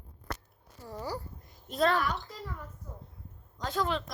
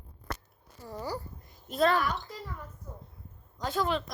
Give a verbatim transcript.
어? 이거랑 아홉 개 남았어. 마셔볼까?